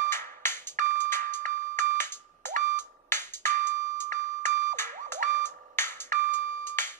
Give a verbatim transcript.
(no speech)